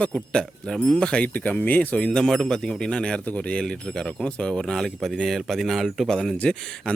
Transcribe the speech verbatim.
ரொம்ப குட்டை, ரொம்ப ஹைட்டு கம்மி. ஸோ இந்த மாடும் பார்த்திங்க அப்படின்னா நேரத்துக்கு ஒரு ஏழு லிட்டர் கறக்கும். ஸோ ஒரு நாளைக்கு பதினேழு பதினாலு டு பதினஞ்சு அந்த